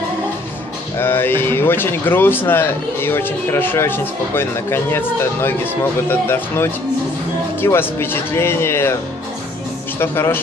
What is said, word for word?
И очень грустно, и очень хорошо, и очень спокойно. Наконец-то ноги смогут отдохнуть. Какие у вас впечатления? Что хорошего